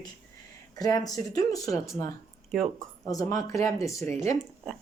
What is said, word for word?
Krem sürdün mü suratına? Yok. O zaman krem de sürelim.